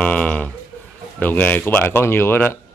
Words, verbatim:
À, đồ nghề của bà có nhiêu đó đó.